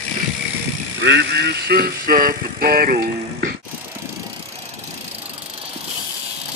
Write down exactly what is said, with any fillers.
Baby, it's inside the bottle.